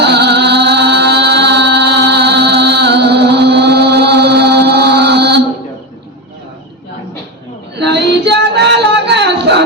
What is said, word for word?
नहीं जाना लगा